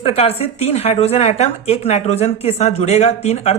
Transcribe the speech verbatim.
प्रकार से तीन हाइड्रोजन आइटम एक नाइट्रोजन के साथ जुड़ेगा, तीन अर्ध